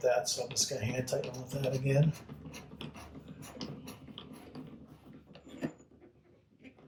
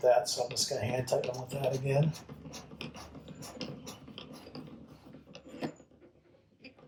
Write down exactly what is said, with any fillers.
that, so I'm just going to hand tighten them with that again.